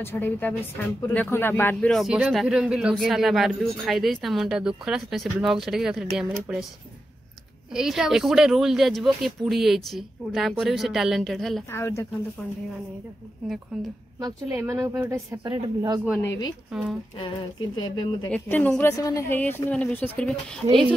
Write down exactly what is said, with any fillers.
छड़ेबी ताबे शैम्पू देखो ना बारबी रो अवस्था फिरम भी लगे सादा बारबी को खाई देस त मनटा दुखला से से ब्लॉग छड़े के कथरे डैम रे पड़े एटा एक गुटे रूल दिया जिवो कि पुडी एची तापर भी से टैलेंटेड हला आ देखन तो कंढे माने देखो देखन तो एक्चुअली एमन ऊपर उटा सेपरेट ब्लॉग बनेबी हां किंतु एबे मु देख एते नुंगरा से माने हेई माने विश्वास करबे